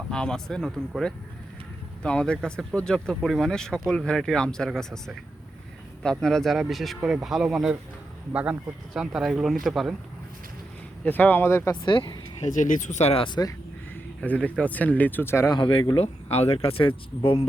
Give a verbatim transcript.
আম আছে নতুন করে। তো আমাদের কাছে পর্যাপ্ত পরিমাণে সকল ভ্যারাইটির আম চারা গাছ আছে। তো আপনারা যারা বিশেষ করে ভালো মানের বাগান করতে চান তারা এগুলো নিতে পারেন। এছাড়াও আমাদের কাছে এই যে লিচু চারা আছে, এই যে দেখতে পাচ্ছেন লিচু চারা হবে এগুলো। আমাদের কাছে বোম্বাই